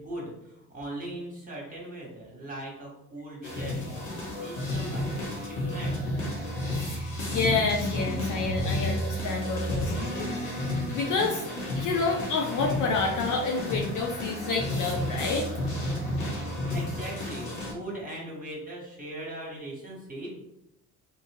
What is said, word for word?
good only in certain weather, like a cool desert or in summer beautiful nights. Yes, yes, I, I understand what you're saying. Because, you know, a hot paratha in winter feels like love, right? Exactly, food and weather share a relationship.